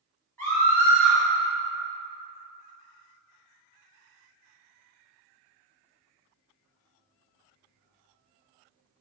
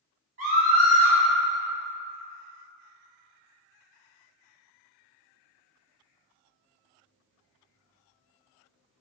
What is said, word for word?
(no speech)